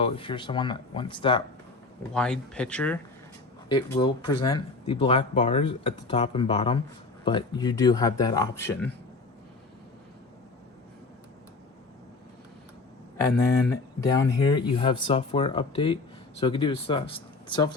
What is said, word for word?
If you're someone that wants that wide picture, it will present the black bars at the top and bottom, but you do have that option. And then down here you have software update. So you can do a self